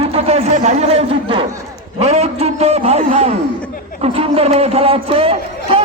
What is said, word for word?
যুদ্ধ চলছে, ভাইয়ের যুদ্ধ, বড় যুদ্ধ, ভাই ভাই, খুব সুন্দর ভাবে খেলা হচ্ছে।